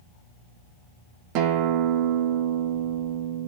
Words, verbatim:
(no speech)